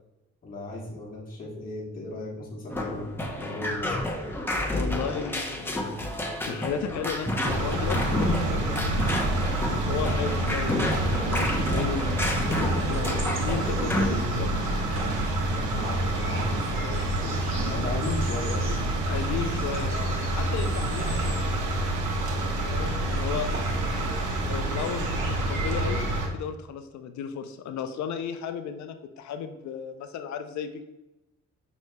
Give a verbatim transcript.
ولا عايز، ولا انت شايف ايه؟ انت ايه رايك مسلسل حلو؟ والله الحاجات الحلوة اللي انا هو حلو قديم شويه. قديم شوية حتى التعليق هو لو كده قلت كده قلت خلاص طب اديله فرصة. انا اصلا انا ايه حابب ان انا كنت حابب آه، مثلا عارف زي بيك